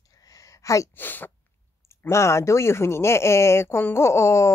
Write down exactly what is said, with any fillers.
はい。まあ、どういうふうにね、えー、今後、